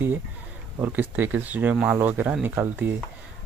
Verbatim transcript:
है और किस तरीके से जो माल वगैरह निकालती है।